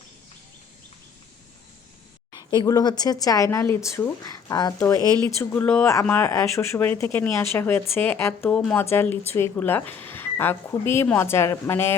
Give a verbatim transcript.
এগুলো হচ্ছে চায়না লিচু। তো এই লিচুগুলো আমার শ্বশুরবাড়ি থেকে নিয়ে আসা হয়েছে। এত মজার লিচু এগুলা, খুবই মজার, মানে